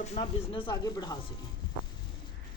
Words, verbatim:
अपना बिजनेस आगे बढ़ा सकें।